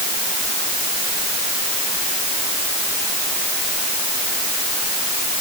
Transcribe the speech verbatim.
(no speech)